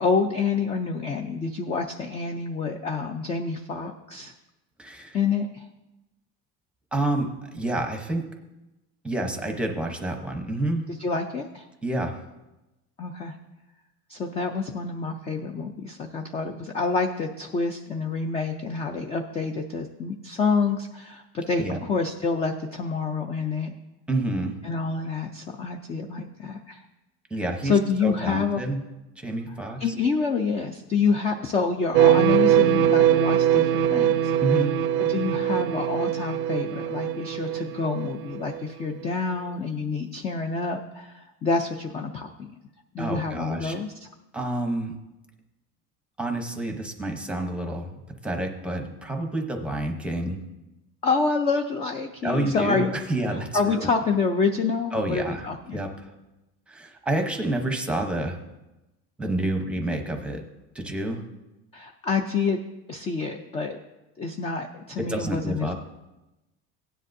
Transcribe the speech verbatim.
Old Annie or new Annie? Did you watch the Annie with um, Jamie Foxx in it? Um, yeah, I think yes, I did watch that one. Mhm. Did you like it? Yeah. Okay. So that was one of my favorite movies. Like I thought it was I liked the twist and the remake and how they updated the m- songs, but they of Yeah. course still left the Tomorrow in it Mhm. and all of that. So I did like that. Yeah, So he's do you so have a talented, Jamie he, Foxx. he really is. Do you have so your all I know you said you like to watch different things, Mhm. but do you have an all-time favorite? Like it's your to-go movie. Like if you're down and you need cheering up, that's what you're gonna pop in. Do you Oh have one of gosh. those? Um, honestly, this might sound a little pathetic, but probably The Lion King. Oh, I love Lion Oh, King. you So are do? you Yeah, that's are we really talking the original? Oh, What are we yeah. talking? Yep. I actually never saw the the new remake of it. Did you? I did see it, but it's not to It me, it doesn't wasn't live as up?